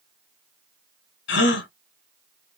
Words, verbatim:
(no speech)